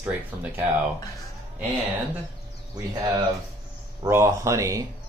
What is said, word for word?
straight from the cow. And we have raw honey